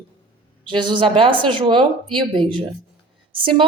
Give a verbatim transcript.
Jesus abraça João e o beija. Simão